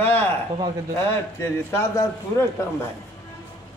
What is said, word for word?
हाँ, तेरी सादा पूरा काम है।